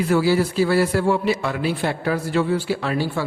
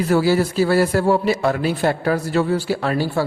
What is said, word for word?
हो गया, जिसकी वजह से वो अपने अर्निंग फैक्टर्स जो भी उसके अर्निंग